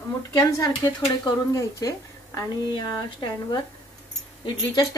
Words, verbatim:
मुटक्यांसारखे थोडे करून घ्यायचे आणि स्टँडवर इडलीच्या